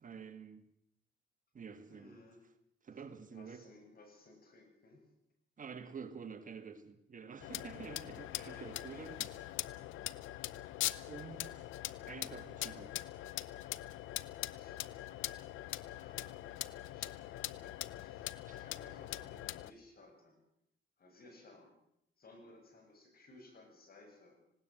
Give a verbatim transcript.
Ein. Nee, was ist denn? Hm, Verdammt, was hast du was gesagt? zum, was zum Trinken? Ah, eine Coca-Cola, keine Pepsi. Genau. Eine Coca-Cola und ein Cappuccino. Ich hatte Rasierschaum, Sonnenbrille, Zahnbürste, Kühlschrank, Seife.